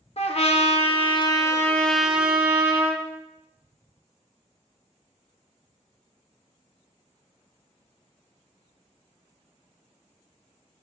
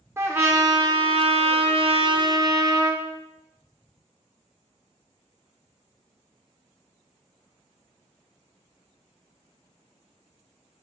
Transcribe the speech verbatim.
(no speech)